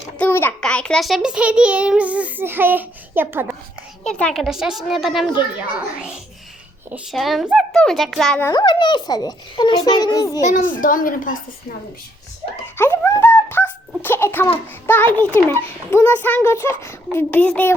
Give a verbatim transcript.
Dur bir dakika arkadaşlar, biz hediyelerimizi yapalım. Evet arkadaşlar, şimdi bana mı geliyor? Yaşarım zaten zaten ama neyse hadi. Ben, ben, ben onun doğum günü pastasını almışım. Hadi bunu da pasta... E, tamam daha getirme. Buna sen götür. Biz de